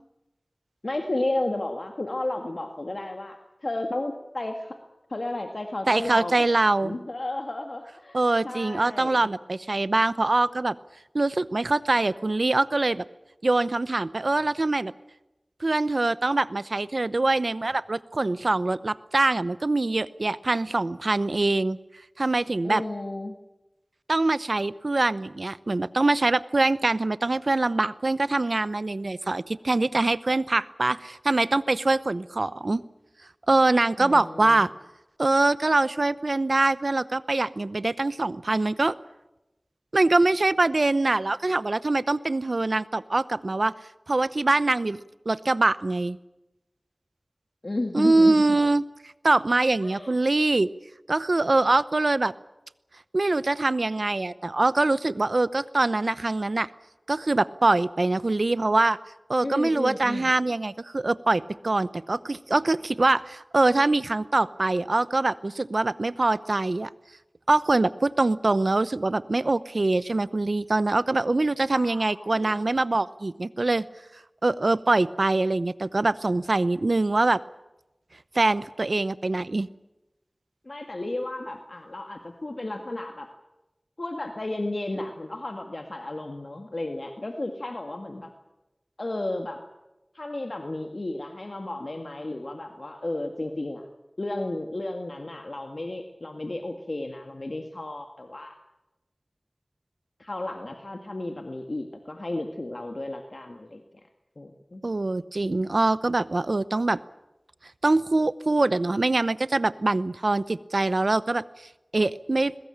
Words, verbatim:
ไม่คือเรียกเราจะบอกว่าคุณอ้อลองไปบอกเขาก็ได้ว่าเธอต้องใจเขาเขาเรียกอะไรใจเขาใจเราใจเขาใจเรา เออเออใชจริงอ้อต้องลอง่แบบไปใช้บ้างเพราะอ้อก็แบบรู้สึกไม่เข้าใจอ่ะคุณลี่อ้อก็เลยแบบโยนคำถามไปเออแล้วทำไมแบบเพื่อนเธอต้องแบบมาใช้เธอด้วยในเมื่อแบบรถขนส่งรถรับจ้างอ่ะมันก็มีเยอะแยะพันสองพันเองทำไมถึงอืแบบมต้องมาใช้เพื่อนอย่างเงี้ยเหมือนแบบต้องมาใช้แบบเพื่อนกันทำไมต้องให้เพื่อนลำบากเพื่อนก็ทำงานมาเหนื่อยๆเสาร์อาทิตย์แทนที่จะให้เพื่อนพักปะทำไมต้องไปช่วยขนของเออนางอืก็บอกว่าม เออก็เราช่วยเพื่อนได้เพื่อนเราก็ประหยัดเงินไปได้ตั้งสองพันมันก็มันก็ไม่ใช่ประเด็นน่ะแล้วก็ถามว่าแล้วทำไมต้องเป็นเธอนางตอบอ้อกลับมาว่าเพราะว่าที่บ้านนางมีรถกระบะไงอือืมมตอบมาอย่างเงี้ยคุณลี่ก็คือเอออ้อก็เลยแบบไม่รู้จะทำยังไงอ่ะแต่อ้อก็รู้สึกว่าเออก็ตอนนั้นนะครั้งนั้นน่ะก็คือแบบปล่อยไปนะคุณลี่เพราะว่าเอออืมก็ไม่รู้ว่าจะอืมอืมห้ามยังไงก็คือเออปล่อยไปก่อนแต่ก็คือก็คือคิดว่าเออถ้ามีครั้งต่อไปอะอ้อก็แบบรู้สึกว่าแบบไม่พอใจอ่ะอ้อควรแบบพูดตรงๆแล้วรู้สึกว่าแบบไม่โอเคใช่ไหมคุณลี่ตอนนั้นอ้อก็แบบเออไม่รู้จะทำยังไงกลัวนางไม่มาบอกอีกเนี่ยก็เลย เออเออปล่อยไปอะไรเงี้ยแต่ก็แบบสงสัยนิดนึงว่าแบบแฟนตัวเองอะไปไหนไม่แต่รี่ว่าแบบอ่ะเราอาจจะพูดเป็นลักษณะแบบพูดแบบใจเย็นๆอ่ะเหมือนอ้อแบบอย่าใส่อารมณ์เนอะอะไรอย่างเงี้ยก็คือแค่บอกว่าเหมือนแบบเออแบบถ้ามีแบบนี้อีกอะให้มาบอกได้ไหมหรือว่าแบบว่าเออจริงๆอะเรื่องเรื่องนั้นอะเราไม่ได้เราไม่ได้โอเคนะเราไม่ได้ชอบแต่ว่า คราวหลังอะถ้าถ้ามีแบบนี้อีกก็ให้นึกถึงเราด้วยละกันอะไรอย่างเงี้ยอืมเออจริงอ้อก็แบบว่าเออต้องแบบต้องคู่พูดอะเนาะไม่งั้นมันก็จะแบบบั่นทอนจิตใจแล้วเราก็แบบเอ๊ะไม่